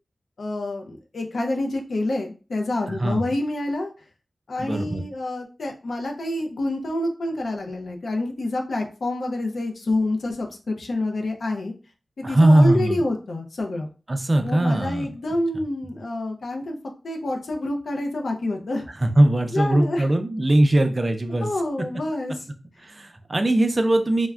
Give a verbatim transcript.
अ, एखाद्याने जे केलंय त्याचा हां, अनुभवही मिळाला बरोबर. आणि अ, त्या मला काही गुंतवणूक पण करायला लागलेली नाही. कारण की तिचा प्लॅटफॉर्म वगैरे जे Zoomचं सबस्क्रिप्शन वगैरे आहे, ते तिचं हां, हां, हां, ऑलरेडी हां. होतं सगळं. असं मग का? मला एकदम अच्छा. अ, काय म्हणतात फक्त एक WhatsApp ग्रुप काढायचं बाकी होतं. WhatsApp ग्रुप झालं. काढून लिंक शेअर करायची बस. हो, बस. आणि हे सर्व तुम्ही